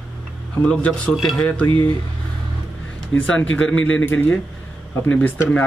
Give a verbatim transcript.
हम लोग जब सोते हैं तो ये इंसान की गर्मी लेने के लिए अपने बिस्तर में